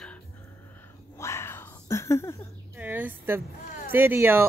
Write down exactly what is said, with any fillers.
Wow. There's the video